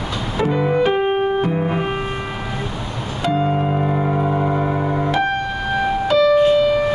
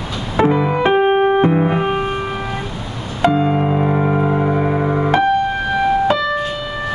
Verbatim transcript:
(no speech)